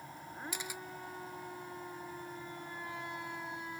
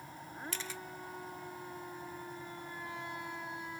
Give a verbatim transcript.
(no speech)